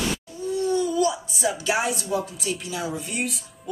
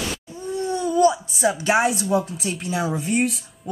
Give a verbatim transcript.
What's up, guys? Welcome to A P nine Reviews.